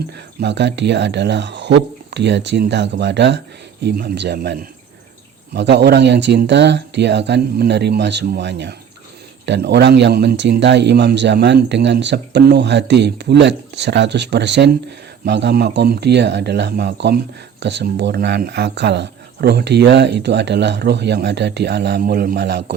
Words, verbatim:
maka dia adalah hub, dia cinta kepada imam zaman. Maka orang yang cinta, dia akan menerima semuanya. Dan orang yang mencintai imam zaman dengan sepenuh hati, bulat seratus persen, maka makom dia adalah makom kesempurnaan akal. Roh dia itu adalah roh yang ada di alamul malakut.